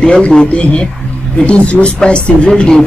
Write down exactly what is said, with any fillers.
तेल देते हैं. It is used by several